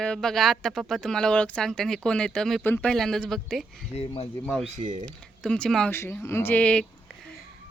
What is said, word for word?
बघा आता पप्पा तुम्हाला ओळख सांगते हे कोण येतं, मी पण पहिल्यांदाच बघते. ही माझी मावशी आहे. तुमची मावशी म्हणजे